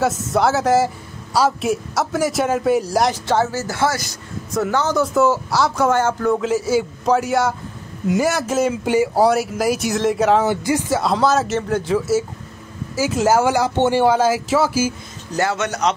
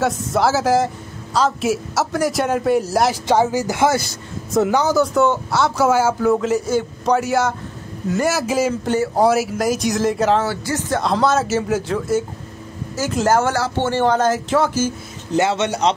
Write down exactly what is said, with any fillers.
का स्वागत है आपके अपने चैनल पे lifestyle with Harsh. So now दोस्तों, आपका भाई आप लोगों के लिए एक बढ़िया नया गेम प्ले और एक नई चीज़ लेकर आया हूँ, जिससे हमारा गेम प्ले जो एक एक लेवल अप होने वाला है, क्योंकि लेवल अप